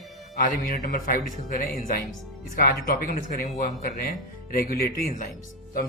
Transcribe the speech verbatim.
आज हम unit number five discuss कर रहे हैं एंजाइम्स। इसका आज जो टॉपिक हम डिस्कस कर रहे हैं वो हम कर रहे हैं रेगुलेटरी एंजाइम्स। तो हम